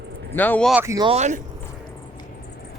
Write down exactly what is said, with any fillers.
No walking on.